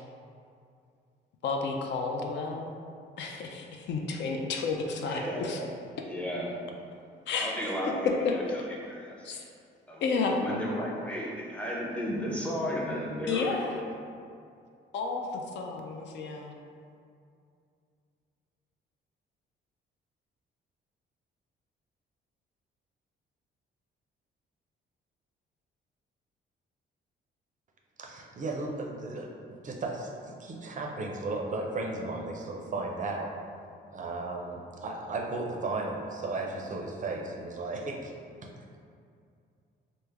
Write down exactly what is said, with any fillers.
Bobby Caldwell in twenty twenty-five. Yeah. I think a lot of people do tell me this. Yeah. When they were like, wait, I did this song and then they were yeah. All the songs, yeah. Yeah, just that keeps happening to a lot of like friends of mine. They sort of find out. Um, I, I bought the vinyl, so I actually saw his face. It was like,